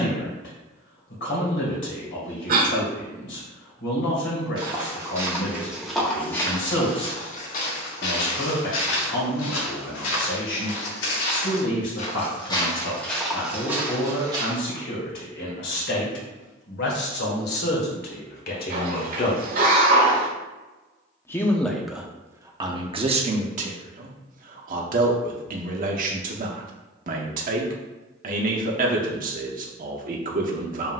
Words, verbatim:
parent, the common liberty of the utopians will not embrace the common liberty of the conservative. The most perfect common organisation still leaves the fact on top that all order and security in a state rests on the certainty of getting work done. Human labour and existing material are dealt with in relation to that. May take any for evidences of equivalent value.